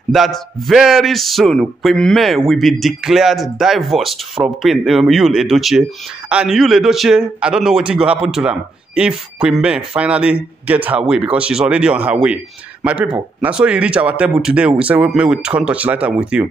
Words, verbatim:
that very soon Queen May will be declared divorced from Queen um, Yul Edochie. And Yul Edochie, I don't know what will happen to them if Queen May finally get her way, because she's already on her way. My people, now so you reach our table today, we say, may we come touch light with you.